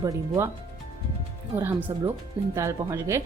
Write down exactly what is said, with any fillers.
बड़ी बुआ और हम सब लोग नैनीताल पहुंच गए।